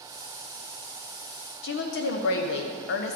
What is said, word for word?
She looked at him bravely, earnestly.